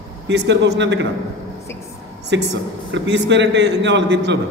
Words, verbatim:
P square coefficient ఎంత ఇక్కడ six six ఇక్కడ పీ స్క్వేర్ అంటే ఏం కావాలి దీంట్లో